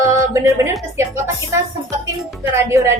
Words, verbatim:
bener-bener ke setiap kota kita sempetin ke radio-radio